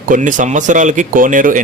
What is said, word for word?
కొన్ని సంవత్సరాలకి కోనేరు